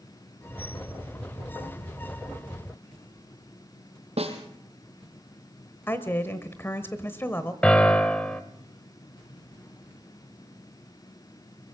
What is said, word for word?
I did, in concurrence with Mister Lovell.